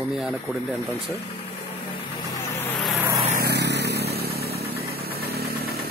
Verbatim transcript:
ഭൂമി ആനക്കൂടിന്റെ എൻട്രൻസ്.